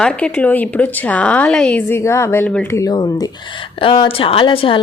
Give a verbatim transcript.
మార్కెట్లో ఇప్పుడు చాలా ఈజీగా అవైలబిలిటీలో ఉంది. చాలా చాలా